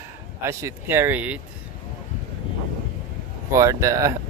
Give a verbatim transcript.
I should carry it for the